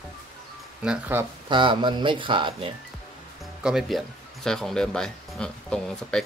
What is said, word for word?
นะครับถ้ามันไม่ขาดเนี่ยก็ไม่เปลี่ยนใช้ของเดิมไปตรงสเปค